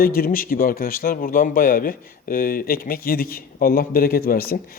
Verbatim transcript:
girmiş gibi arkadaşlar. Buradan bayağı bir e, ekmek yedik. Allah bereket versin.